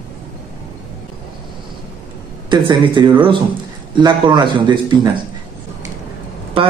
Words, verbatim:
Tercer misterio doloroso, la coronación de espinas.